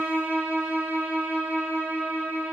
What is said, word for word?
(no speech)